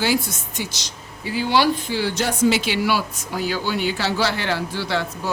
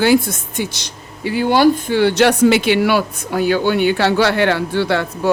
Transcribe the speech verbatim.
going to stitch. If you want to just make a knot on your own, you can go ahead and do that, but